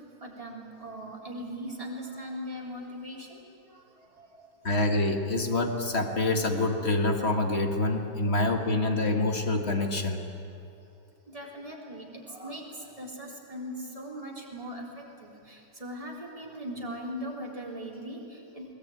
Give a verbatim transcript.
for them or any misunderstand their motivation. I agree. Is what separates a good thriller from a great one. In my opinion, the emotional connection. Definitely, it makes the suspense so much more effective. So, have you been enjoying the weather lately? It